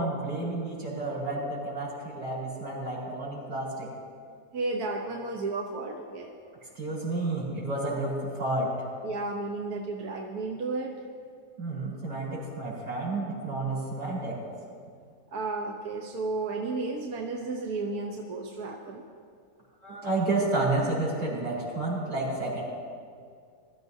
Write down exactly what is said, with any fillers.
blaming each other when the chemistry lab smelled like burning plastic. Hey, that one was your fault, okay? Excuse me, it was a group effort. Yeah, meaning that you dragged me into it? Hmm, semantics, my friend. Known as semantics. Ah, okay. So, anyways, when is this reunion supposed to happen? I guess Tanya suggested next month, like second.